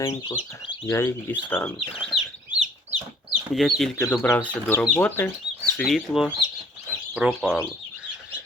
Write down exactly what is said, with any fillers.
я їх дістану. Я тільки добрався до роботи, світло пропало.